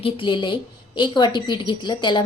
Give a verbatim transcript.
घेतलेलं आहे, एक वाटी पीठ घेतलं, त्याला